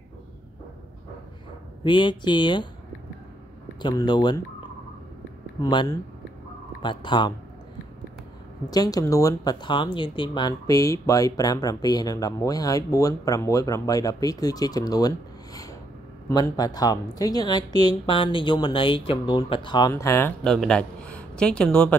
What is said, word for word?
វាជាចំនួនមិនបឋមអញ្ចឹងចំនួនបឋមយើងទាញបានពីរ បី ប្រាំ ប្រាំពីរ ហើយនឹង ដប់មួយ ហើយ បួន ប្រាំមួយ ប្រាំបី ដប់ពីរ គឺជាចំនួនមិនបឋមអញ្ចឹងយើងអាចទាញបាននិយមន័យចំនួនបឋមថាដោយម្ដេចអញ្ចឹងចំនួន